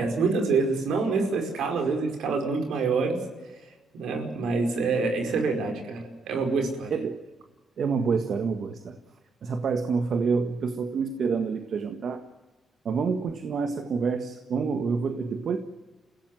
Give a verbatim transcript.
Muitas vezes, não nessa escala, às vezes em escalas muito maiores, né? Mas é, isso é verdade, cara. É uma boa história. É, é uma boa história, é uma boa história. Mas, rapaz, como eu falei, o pessoal está me esperando ali para jantar. Mas vamos continuar essa conversa. Vamos, eu vou depois